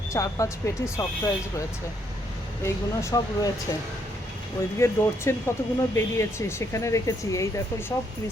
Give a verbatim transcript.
চার পাঁচ পেটি সফট টয়েস রয়েছে, এইগুলো সব রয়েছে। ওইদিকে ডোরচেন কতগুলো বেরিয়েছে সেখানে রেখেছি। এই দেখো সব